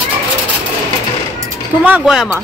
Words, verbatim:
도망 거야 마.